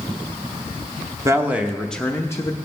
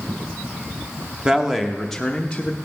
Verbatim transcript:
Ballet returning to the